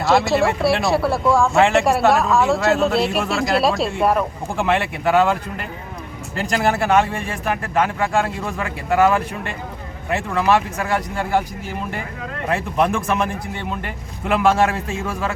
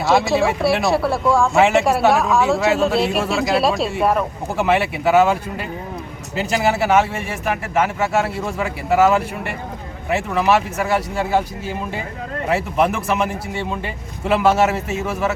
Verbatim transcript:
చర్చలు ప్రేక్షకులకు ఆసక్తికరంగా ఆలోచనలు రేకెత్తించేలా చేశారు. ఒక్కొక్క మహిళకి ఎంత రావాల్సి ఉండే, పెన్షన్ కనుక నాలుగు వేలు చేస్తా అంటే దాని ప్రకారం ఈ రోజు వరకు ఎంత రావాల్సి ఉండే, రైతు రుణమాఫీకి జరగాల్సింది జరగాల్సింది ఏముండే, రైతు బంధుకు సంబంధించింది ఏముండే, తులం బంగారం ఇస్తే ఈ రోజు వరకు